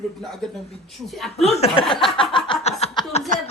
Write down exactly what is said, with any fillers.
Upload na agad ng video. Si upload?